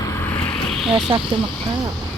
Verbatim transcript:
Kaya sakto makta.